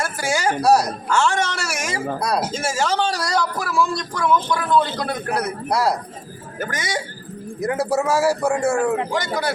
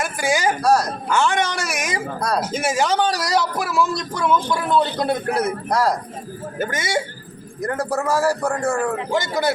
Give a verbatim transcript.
ஆறானது இந்த ஜலமானது அப்புறமும் இப்புறமும் புறந்து ஓடிக்கொண்டிருக்கிறது. எப்படி இரண்டு புறமாக புரண்டு ஓடிக்கொண்டு